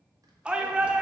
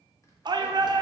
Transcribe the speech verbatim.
Are you ready?